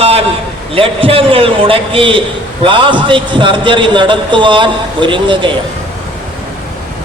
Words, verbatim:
ലക്ഷങ്ങൾ മുടക്കി plastic surgery നടത്തുവാൻ ഒരുങ്ങുകയാണ്.